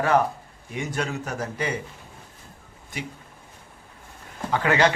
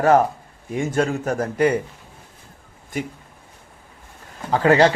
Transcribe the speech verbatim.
ఏం జరుగుతుందంటే అక్కడికి